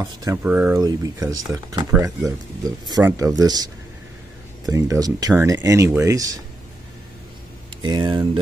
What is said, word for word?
temporarily because the compress the the front of this thing doesn't turn anyways, and